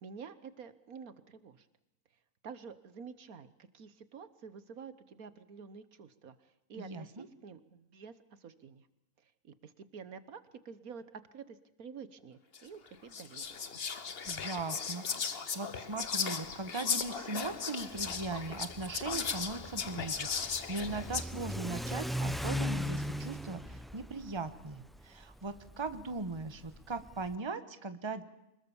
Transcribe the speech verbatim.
Меня это немного тревожит. Также замечай, какие ситуации вызывают у тебя определенные чувства, и Ясно. относись к ним без осуждения. И постепенная практика сделает открытость привычнее и укрепит доверие. Ясно. Вот смотри, вот когда делюсь эмоциями с друзьями, отношения становятся ближе. Но иногда сложно начать, особенно если чувства неприятные. Вот как думаешь, вот как понять, когда